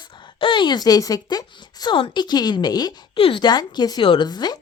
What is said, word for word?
Ön yüzdeysek de son iki ilmeği düzden kesiyoruz ve